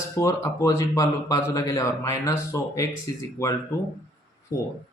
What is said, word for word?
Four opposite बाजूला गेल्यावर minus, so x is equal to four.